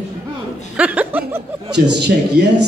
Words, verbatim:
Just check, yes.